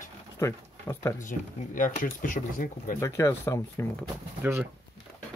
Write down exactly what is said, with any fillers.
Стой, оставь. Я через спешу бензинку брать. Так я сам сниму потом. Держи.